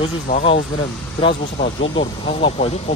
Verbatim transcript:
өзүбүздүн ага агабыз менен бир аз болсо да жолдорду тазалап койдук.